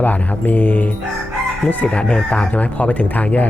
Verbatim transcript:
ตลาดนะครับมีลูกศิษย์เดินตามใช่ไหมพอไปถึงทางแยก